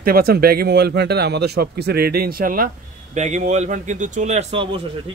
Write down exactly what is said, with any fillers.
দেখতে পাচ্ছেন baggy mobile ফ্রন্টের আমাদের সবকিছু রেডি ইনশাআল্লাহ। ব্যাগি মোবাইল ফ্রন্ট কিন্তু চলে আসছে অবশেষে।